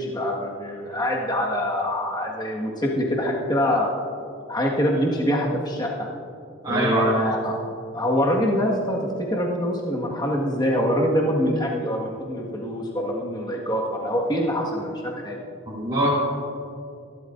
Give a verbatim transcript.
بقى قاعد على زي موتوسيكل كده، حاجه كده حاجه كده بيمشي بيها حتى في الشقه. ايوه عارف. آه، هو الراجل ده يا اسطى، تفتكر الراجل ده وصل للمرحله دي ازاي؟ هو الراجل ده مدمن اكل ولا مدمن فلوس ولا مدمن لايكات، ولا هو في ايه اللي حصل؟ انا مش فاهم حاجه. والله